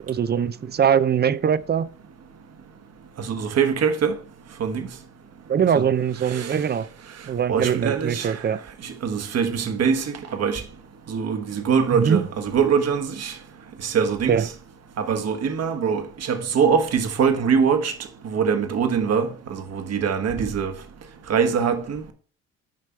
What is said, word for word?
Also so einen speziellen Main-Character. Also so Favorite Character von Dings? Ja genau, so ein, so ein ja, genau. So ein oh, ich bin ehrlich, ja. ich, also es ist vielleicht ein bisschen basic, aber ich, so diese Gold Roger, mhm. also Gold Roger an sich ist ja so Dings, ja. aber so immer, Bro, ich habe so oft diese Folgen rewatcht, wo der mit Odin war, also wo die da, ne, diese Reise hatten.